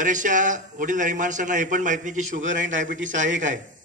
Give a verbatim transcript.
बऱ्याचशा वडीलधारी माणसांना हे पण माहित नाही की शुगर आणि डायबिटीस आहे काय.